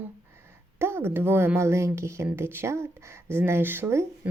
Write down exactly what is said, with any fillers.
Так двоє маленьких індичат знайшли